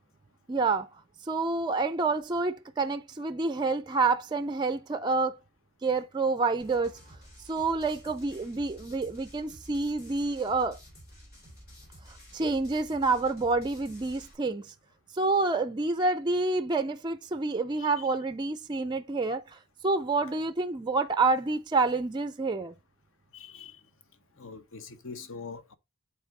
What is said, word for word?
Yeah, so and also it connects with the health apps and health uh, care providers. So like uh, we, we we we can see the uh, changes in our body with these things. So uh, these are the benefits we we have already seen it here. So what do you think, what are the challenges here? Oh, basically, so